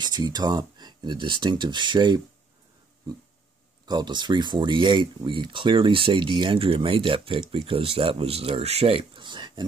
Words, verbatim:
T-top in a distinctive shape called the three forty-eight. We could clearly say DeAndrea made that pick because that was their shape. And